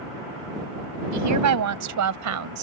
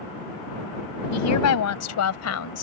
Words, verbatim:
He hereby wants twelve pounds.